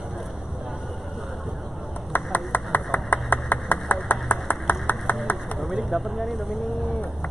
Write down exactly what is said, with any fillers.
Dominic dapat nggak nih Dominic?